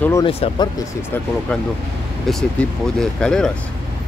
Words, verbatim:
Solo en esta parte se está colocando ese tipo de escaleras.